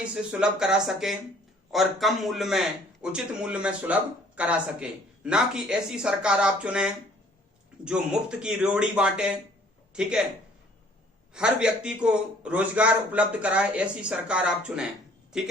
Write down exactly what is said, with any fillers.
से सुलभ करा सके और कम मूल्य में, उचित मूल्य में सुलभ करा सके। ना कि ऐसी सरकार आप चुने जो मुफ्त की रेवड़ी बांटे, ठीक है, हर व्यक्ति को रोजगार उपलब्ध कराए, ऐसी सरकार आप चुने। ठीक है।